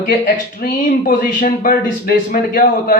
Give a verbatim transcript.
कि extreme position पर displacement क्या होता